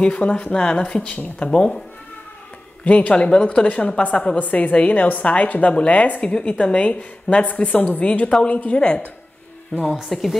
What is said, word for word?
rifo na, na, na fitinha, tá bom? Gente, ó, lembrando que eu tô deixando passar para vocês aí, né, o site da Burlesque, viu? E também na descrição do vídeo tá o link direto. Nossa, que delícia!